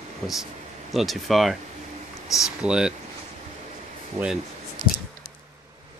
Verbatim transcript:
was a little too far. Split. Went